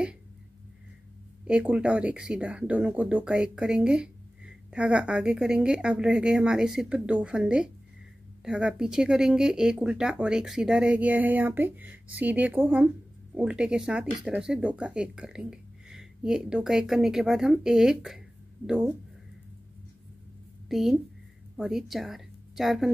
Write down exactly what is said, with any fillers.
एक उल्टा और एक सीधा, दोनों को दो का एक करेंगे, धागा आगे करेंगे। अब रह गए हमारे सिर्फ दो फंदे, धागा पीछे करेंगे, एक उल्टा और एक सीधा रह गया है। यहाँ पे सीधे को हम उल्टे के साथ इस तरह से दो का एक कर लेंगे। ये दो का एक करने के बाद हम एक, दो, तीन और ये चार चार फंदे